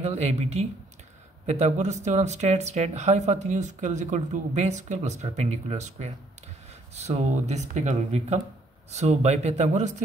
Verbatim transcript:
triangle A B T. Pythagoras theorem states that hypotenuse square is equal to base square plus perpendicular square. So this figure will become, so by Pythagoras theorem